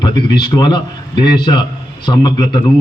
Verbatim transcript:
ప్రతికి తీసుకోవాలా. దేశ సమగ్రతను